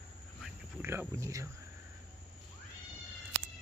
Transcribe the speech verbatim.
Mana pula bunyi tu?